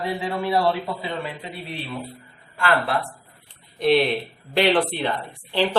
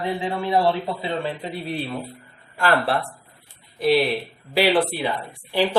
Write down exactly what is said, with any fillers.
del denominador y posteriormente dividimos ambas eh, velocidades. Entonces,